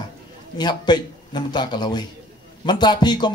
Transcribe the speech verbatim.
ni hap pe nam ta ka lawe man ta phi ko